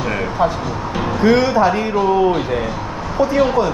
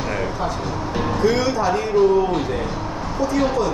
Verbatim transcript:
네. 타시고 그 다리로 이제 포디움권을